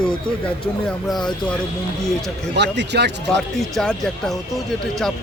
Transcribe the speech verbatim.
হতো, যার জন্য আমরা হয়তো আরো মন দিয়ে এটা খেলতাম। বাড়তি চার্জ বাড়তি চার্জ একটা হতো, যেটা চাপ